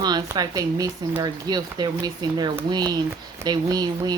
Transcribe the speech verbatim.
It's like they missing their gift. They're missing their win. They win, win.